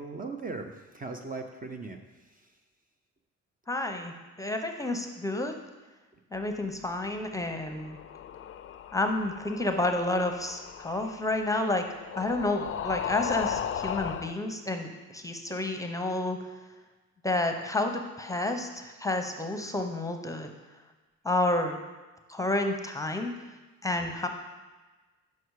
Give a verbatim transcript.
Hello there. How's life treating you? Hi, everything's good. Everything's fine, and I'm thinking about a lot of stuff right now. Like, I don't know, like us as human beings and history and all that, how the past has also molded our current time and how